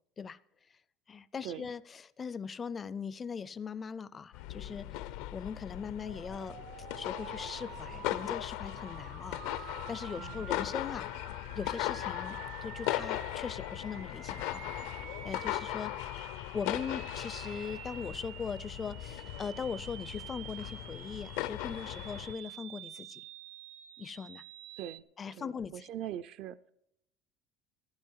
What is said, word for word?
对吧？哎，但是对。但是怎么说呢，你现在也是妈妈了啊，就是我们可能慢慢也要学会去释怀，可能这个释怀很难啊。但是有时候人生啊，有些事情就就它确实不是那么理想化。哎，就是说我们其实当我说过就说呃，当我说你去放过那些回忆啊，就更多时候是为了放过你自己，你说呢？对，哎，放过对，你自己。我现在也是